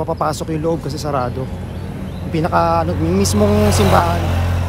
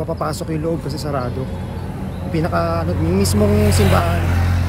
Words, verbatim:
Papapasok yung loob kasi sarado. Yung pinaka ano, mismong simbahan